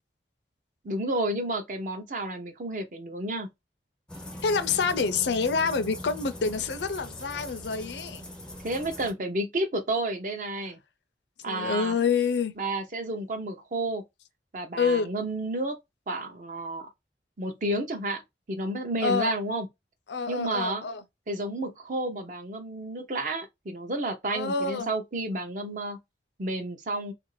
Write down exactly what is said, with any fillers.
Đúng rồi, nhưng mà cái món xào này mình không hề phải nướng nha. Thế làm sao để xé ra, bởi vì con mực đấy nó sẽ rất là dai và dày ấy. Thế mới cần phải bí kíp của tôi. Đây này. Trời À, ơi. bà sẽ dùng con mực khô và bà Ừ. ngâm nước khoảng uh, một tiếng chẳng hạn thì nó mới mềm ra, Ờ. đúng không? Ờ Nhưng ờ ờ mà ờ. cái giống mực khô mà bà ngâm nước lã thì nó rất là tanh. Thế nên Ờ. sau khi bà ngâm uh, mềm xong